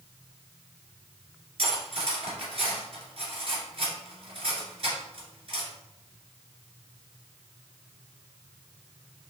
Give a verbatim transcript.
(no speech)